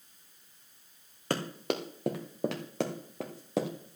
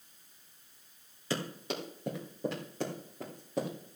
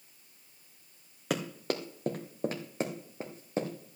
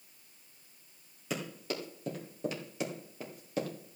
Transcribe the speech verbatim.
(no speech)